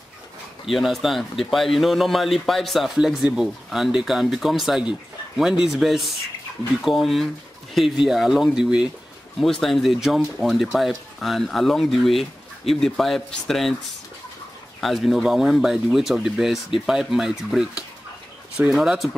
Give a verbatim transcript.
You understand? The pipe, you know, normally pipes are flexible and they can become saggy. When these birds become heavier along the way, most times they jump on the pipe, and along the way, if the pipe strength has been overwhelmed by the weight of the birds, the pipe might break. So in order to